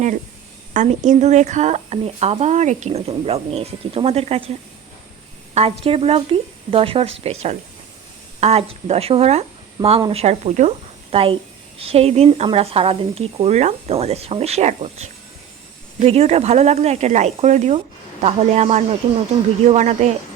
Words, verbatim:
আমি ইন্দুরেখা আমি আবার একটি নতুন ব্লগ নিয়ে এসেছি তোমাদের কাছে। আজকের ব্লগটি দশহর স্পেশাল। আজ দশহরা, মা মনসার পুজো, তাই সেই দিন আমরা সারাদিন কী করলাম তোমাদের সঙ্গে শেয়ার করছি। ভিডিওটা ভালো লাগলে একটা লাইক করে দিও, তাহলে আমার নতুন নতুন ভিডিও বানাতে